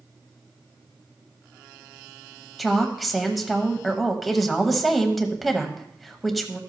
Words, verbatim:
Chalk, sandstone, or oak, it is all the same to the Pittock, which